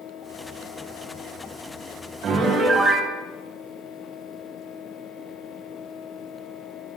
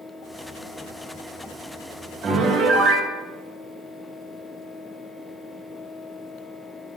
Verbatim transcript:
(no speech)